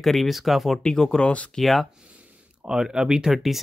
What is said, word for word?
करीब इसका फोर्टी को क्रॉस किया और अभी थर्टी